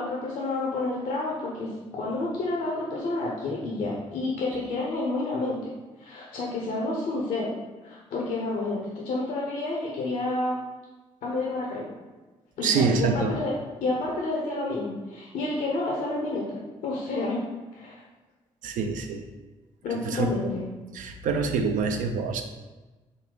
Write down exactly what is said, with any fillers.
la otra persona no va a poner trabas porque s- cuando uno quiere a la otra persona, la quiere y ya. Y que se quieran genuinamente. O sea, que sea algo sincero. Porque, ajá, imagínate, este chamito la quería a ella y quería a medio Maracaibo. Y Sí, ya, y aparte exacto. le, y aparte le decía lo mismo. Y el que no, esa mentira. O sea, Sí, sí. Entonces, prácticamente. pero sí, como decís vos.